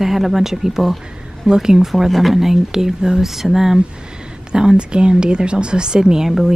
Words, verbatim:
I had a bunch of people looking for them and I gave those to them. That one's Gandhi. There's also Sydney, I believe.